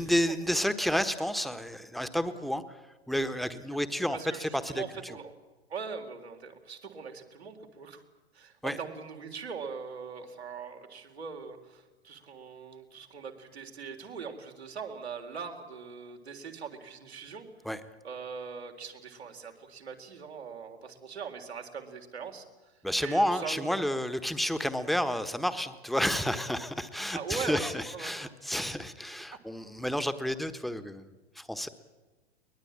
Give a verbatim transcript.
Une des une des seules qui reste, je pense, heu, il en reste pas beaucoup, hein, où la la nourriture, en Parce fait, fait partie de la qu'effectivement, en fait, culture. on ouais, bah, on est inté surtout qu'on accepte tout le monde, quoi, pour le coup. En Ouais, termes de nourriture, heu, enfin, tu vois, heu, tout ce qu'on tout ce qu'on a pu tester et tout et en plus de ça, on a l'art de d'essayer de faire des cuisines fusion, ouais, heu, qui sont des fois assez approximatives, hein, on va pas se mentir, mais ça reste quand même des expériences bah, chez et moi, hein, ça chez moi, nous le le kimchi au camembert, heu, ça marche, hein, tu vois? ah ouais, C'est ouais, ouais, ouais. c'est on mélange un peu les deux, tu vois? Donc heu, français.